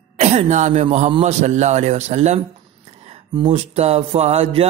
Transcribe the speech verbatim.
नाम मोहम्मद सल्लल्लाहु अलैहि वसल्लम मुस्तफ़ा